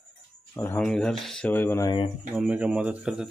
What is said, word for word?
और हम इधर सेवई बनाएंगे। मम्मी का मदद करते